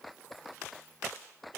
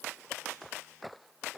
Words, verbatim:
(no speech)